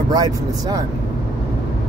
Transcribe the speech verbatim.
Bride from the Sun.